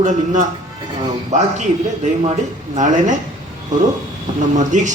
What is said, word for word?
ಕೂಡ ನಿನ್ನ ಬಾಕಿ ಇದ್ದರೆ ದಯಮಾಡಿ ನಾಳೆನೇ ಅವರು ನಮ್ಮ ದೀಕ್ಷೆ